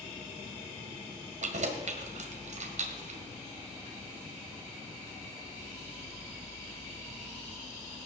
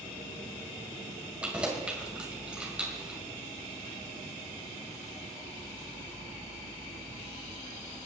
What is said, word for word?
(no speech)